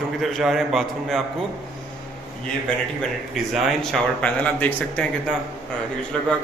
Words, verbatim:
की तरफ जा रहे हैं। बाथरूम में आपको ये vanity vanity design shower panel आप देख सकते हैं कितना ह्यूज लगा।